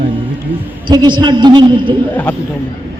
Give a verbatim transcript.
থেকে ষাট দিনের মধ্যে হাত উঠাবো।